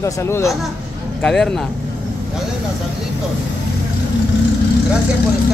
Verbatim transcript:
Saludos. Caderna. Caderna, saluditos. Gracias por estar.